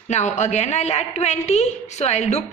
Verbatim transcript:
Now again I'll add twenty. So I'll do